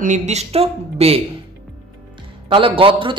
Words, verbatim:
নির্দিষ্ট বেগ। তাহলে গদ্রতে